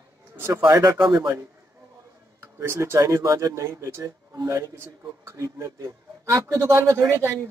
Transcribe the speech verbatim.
उससे फायदा कम है मानी, तो इसलिए चाइनीज मांझा नहीं बेचे और ना ही किसी को खरीदने दें। आपकी दुकान में थोड़ी चाइनीज